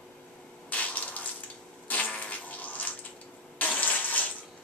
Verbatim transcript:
(no speech)